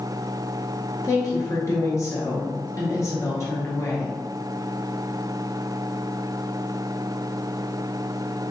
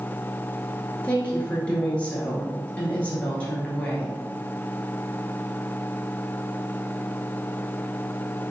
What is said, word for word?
Thank you for doing so," and Isabel turned away.